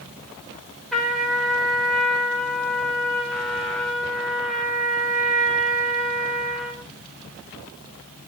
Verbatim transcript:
(no speech)